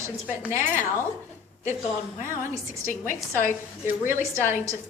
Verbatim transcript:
But now they've gone, wow, only sixteen weeks, so they're really starting to